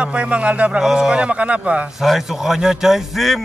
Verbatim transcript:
Apa emang Aldabra? Kamu uh, sukanya makan apa? Saya sukanya caisim.